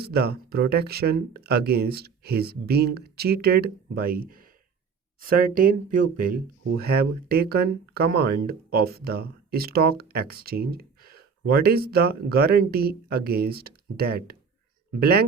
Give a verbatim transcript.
the protection against his being cheated by certain people who have taken command of the stock exchange? What is the guarantee against that? Blank